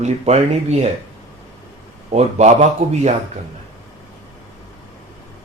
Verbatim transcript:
पढ़नी भी है और बाबा को भी याद करना है।